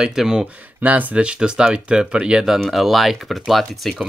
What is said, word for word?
Dajte mu, nadam se da ćete ostaviti jedan like, pretplatiti se i komentar.